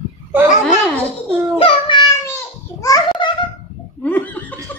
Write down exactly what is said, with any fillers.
Ah.